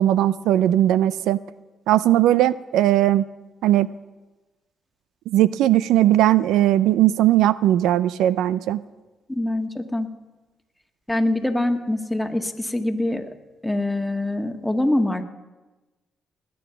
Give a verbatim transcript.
olmadan söyledim demesi. Aslında böyle e, hani zeki düşünebilen e, bir insanın yapmayacağı bir şey bence. Bence de. Yani bir de ben mesela eskisi gibi e, olamam artık.